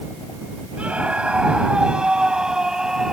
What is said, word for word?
(no speech)